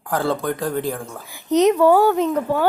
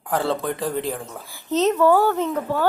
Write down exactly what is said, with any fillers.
அதில் போயிட்டு வீடியோ எடுக்கலாம். ஈ வா இங்கே பா.